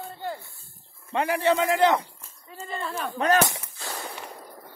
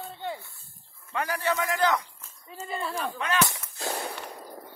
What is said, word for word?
Mana dia? Mana dia? Ini dia. Mana?